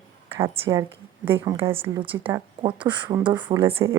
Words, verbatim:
খাচ্ছি আর কি। দেখুন গাইস লুচিটা কত সুন্দর ফুলেছে।